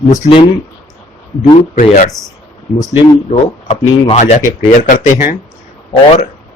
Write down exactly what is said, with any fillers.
Muslim do prayers, मुस्लिम लोग अपनी वहाँ जाके प्रेयर करते हैं और